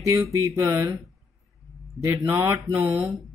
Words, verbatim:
People did not know